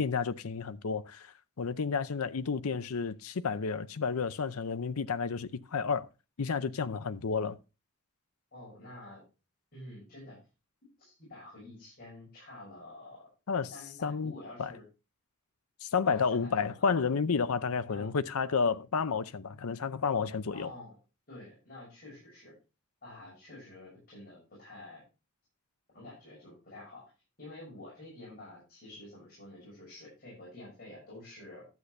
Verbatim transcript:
定价就便宜很多。我的定价现在一度电是七百瑞尔，七百瑞尔算成人民币大概就是一块二，一下就降了很多了。哦，那嗯，真的，七百和一千差了差了三单，如三百。果要是三百到五百，换人民币的话，大概可能会差个八毛钱吧，可能差个八毛钱左右。哦，对，那确实是啊，确实真的不太，总感觉就是不太好。因为我这边吧，其实怎么说呢，就是水费和电费啊都是